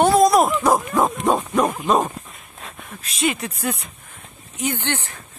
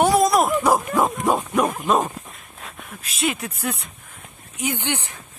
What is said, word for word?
Oh no no no no no no no! Shit! It's this. Is this?